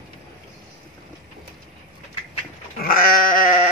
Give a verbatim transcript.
(no speech)